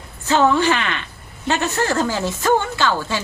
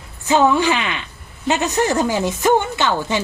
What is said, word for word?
สองห้าแล้วก็ซื้อทำไมนี่ศูนย์เก่าแท้